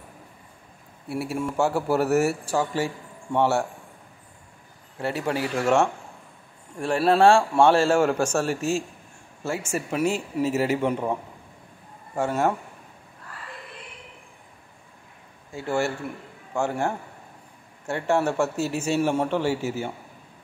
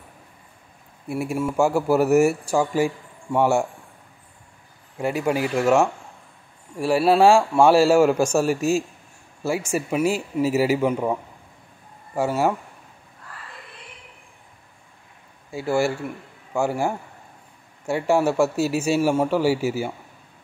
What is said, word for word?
இன்றைக்கி நம்ம பார்க்க போகிறது சாக்லேட் மாலை ரெடி பண்ணிக்கிட்டு இருக்கிறோம். இதில் என்னென்னா மாலையில் ஒரு ஸ்பெஷாலிட்டி லைட் செட் பண்ணி இன்றைக்கி ரெடி பண்ணுறோம். பாருங்கள், லைட் ஒயர் பாருங்கள், கரெக்டாக அந்த பத்தி டிசைனில் மட்டும் லைட் எரியும்.